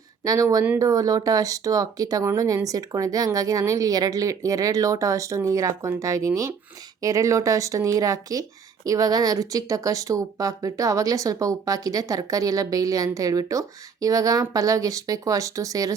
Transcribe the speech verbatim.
ನಾನು ಒಂದು ಲೋಟ ಅಷ್ಟು ಅಕ್ಕಿ ತಗೊಂಡು ನೆನೆಸಿಟ್ಕೊಂಡಿದ್ದೆ. ಹಂಗಾಗಿ ನಾನಿಲ್ಲಿ ಎರಡು ಲೀ ಎರಡು ಲೋಟ ಅಷ್ಟು ನೀರು ಹಾಕ್ಕೊತಾ ಇದ್ದೀನಿ. ಎರಡು ಲೋಟ ಅಷ್ಟು ನೀರು ಹಾಕಿ ಇವಾಗ ನಾನು ರುಚಿಗೆ ತಕ್ಕಷ್ಟು ಉಪ್ಪು ಹಾಕ್ಬಿಟ್ಟು, ಆವಾಗಲೇ ಸ್ವಲ್ಪ ಉಪ್ಪು ಹಾಕಿದ್ದೆ ತರಕಾರಿ ಎಲ್ಲ ಬೇಯಲಿ ಅಂತ ಹೇಳ್ಬಿಟ್ಟು, ಇವಾಗ ಪಲಾವ್ಗೆ ಎಷ್ಟು ಬೇಕೋ ಅಷ್ಟು ಸೇರಿಸ್